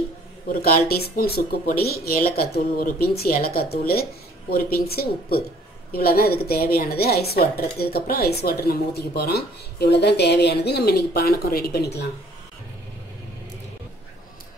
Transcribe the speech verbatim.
ஒரு கால் டீஸ்பூன் சுக்கு பொடி, ஏலக்காய் தூள் ஒரு பிஞ்சு ஏலக்காய் தூள், ஒரு பிஞ்சு உப்பு. இவ்வளோதான் இதுக்கு தேவையானது. ஐஸ் வாட்டர், இதுக்கப்புறம் ஐஸ் வாட்டர் நம்ம ஊற்றிக்க போகிறோம். இவ்வளோதான் தேவையானது. நம்ம இன்னைக்கு பானக்கம் ரெடி பண்ணிக்கலாம்.